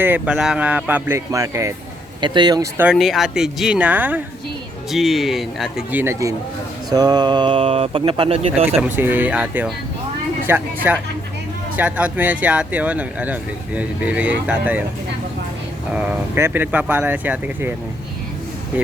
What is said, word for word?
Balanga Public Market. Ito yung store ni Ate Gina. Jean. Ate Gina Jean. So, pag napanood nyo to, nakita mo si Ate, oh. Shout, shout, shout out mo yan si Ate, oh. Ano, bibigay tatay, oh. Uh, kaya pinagpapala si Ate kasi, ano,